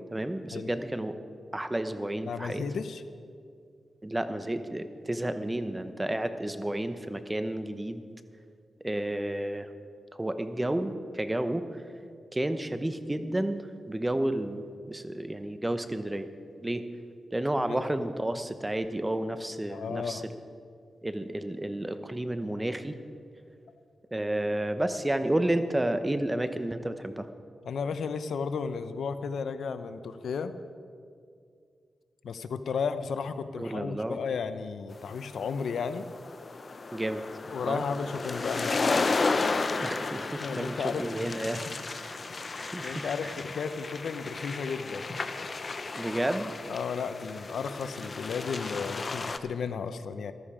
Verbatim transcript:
تمام، بس حلو. بجد كانوا أحلى أسبوعين ما في ما حياتي. زهقتش؟ لأ ما زهقت تزهق منين؟ ده أنت قاعد أسبوعين في مكان جديد. آآ هو الجو كجو كان شبيه جدًا بجو ال اس يعني جو إسكندرية، ليه؟ لإن هو على البحر المتوسط عادي آه، ونفس نفس ال آه. ال ال الإقليم المناخي. آآ بس يعني قُل لي أنت إيه الأماكن اللي أنت بتحبها؟ أنا يا باشا لسه برضه من أسبوع كده راجع من تركيا، بس كنت رايح بصراحة كنت قُل محوّش الله، بقى يعني تحويشة عمري يعني، جامد، ورايح آه. أعمل shopping بقى هناك. يعني تعمل أنت shopping عارف هنا يعني. أنت عارف تركيا في الshopping رخيصة جدًا. بجد؟ آه لأ، من أرخص البلاد اللي ممكن تشتري منها أصلًا يعني.